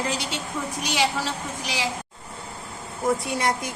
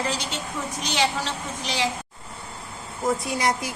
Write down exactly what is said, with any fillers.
ওইদিকে খুঁজলি, এখনো খুঁজলে যাচ্ছে। কচি নাতি